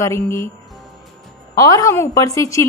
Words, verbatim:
करेंगे और हम ऊपर से चिली